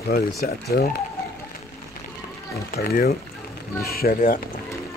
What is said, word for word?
هذه ساعته القرية من الشارع.